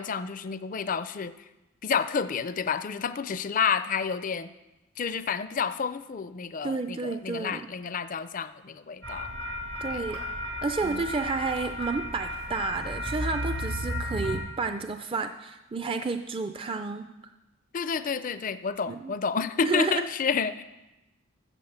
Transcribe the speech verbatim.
酱就是那个味道是比较特别的，对吧？就是它不只是辣，它还有点就是反正比较丰富那个对那个对那个辣对那个辣椒酱的那个味道。对，而且我就觉得它还蛮百搭的，就是它不只是可以拌这个饭，你还可以煮汤。对对对对对，我懂我懂，是。